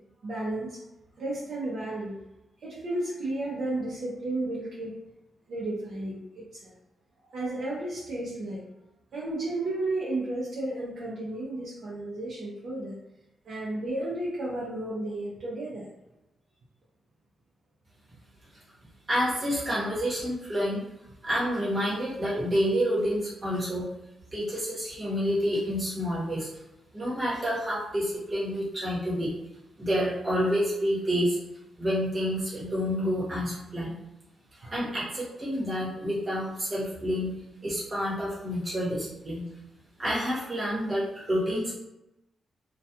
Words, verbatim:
balance, rest, and value, it feels clear that discipline will keep redefining itself as every stage life. I am genuinely interested in continuing this conversation further and we uncover more layer together. As this conversation flowing, I'm reminded that daily routines also teaches us humility in small ways. No matter how disciplined we try to be, there always be days when things don't go as planned. And accepting that without self blame is part of mature discipline. I have learned that routines